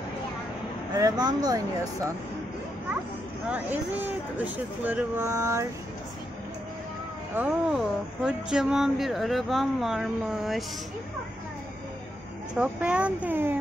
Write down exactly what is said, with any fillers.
Arabanla oynuyorsun. Aa, evet, ışıkları var. Oo, kocaman bir arabam varmış. Çok beğendim.